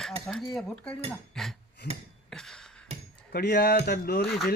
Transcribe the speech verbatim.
આ સંજીએ ભૂટ કાઢ્યું ને કડિયા તાર દોરી